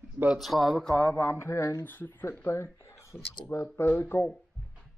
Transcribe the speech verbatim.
Det har været tredive grader varmt herinde sidste fem dage, så det skulle være et bad i går.